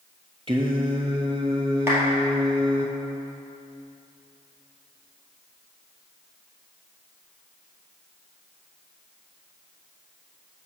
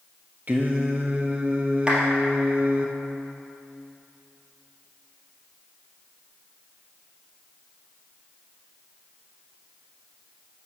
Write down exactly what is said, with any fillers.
Do.